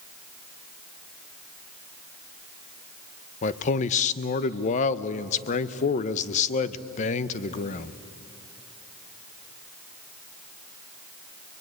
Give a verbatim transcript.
My pony snorted wildly and sprang forward as the sledge banged to the ground.